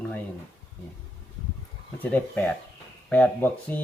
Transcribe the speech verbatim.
หน่วยนี่มันจะได้แปดแปดบวกสี่